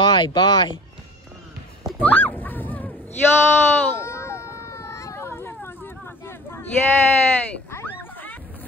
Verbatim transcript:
Bye, bye. Yo! Yay!